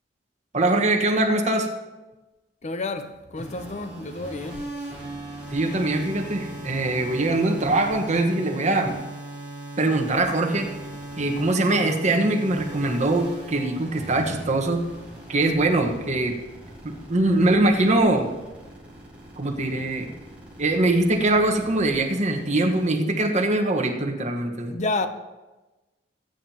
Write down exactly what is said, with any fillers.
Hola Jorge, ¿qué onda? ¿Cómo estás? ¿Qué onda, Gar? ¿Cómo estás tú? Yo todo bien. Sí, yo también, fíjate. Eh, voy llegando al trabajo, entonces dije, le voy a preguntar a Jorge eh, cómo se llama este anime que me recomendó, que dijo que estaba chistoso, que es bueno, que mm, me lo imagino, ¿cómo te diré? Eh, me dijiste que era algo así como de viajes en el tiempo, me dijiste que era tu anime favorito, literalmente. Ya,